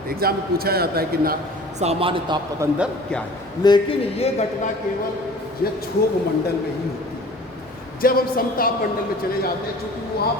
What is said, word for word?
Exam में पूछा जाता है कि ना सामान्य ताप पतंदर क्या है, लेकिन ये घटना केवल यह क्षोभ मंडल में ही होती है। जब हम समताप मंडल में चले जाते हैं, चूँकि वहाँ